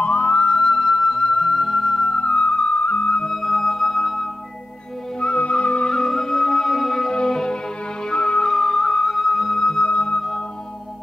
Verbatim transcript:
(no speech)